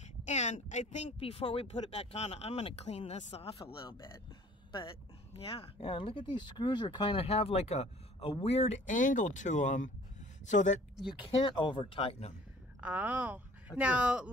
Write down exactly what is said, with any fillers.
And I think before we put it back on, I'm going to clean this off a little bit. But, yeah. Yeah, and look at these screws are kind of have like a, a weird angle to them so that you can't over-tighten them. Oh. That's now... It.